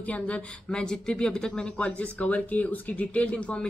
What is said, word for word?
के अंदर मैं जितने भी अभी तक मैंने कॉलेजेस कवर किए उसकी डिटेल्ड इन्फॉर्मेशन